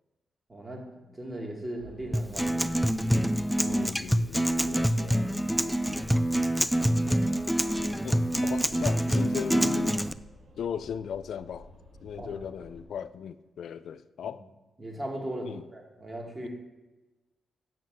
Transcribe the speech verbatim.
哦，那真的也是很令人怀念。好吧，那今天就先聊这样吧，今天就聊得很愉快。嗯，对对对，好，也差不多了。嗯，我要去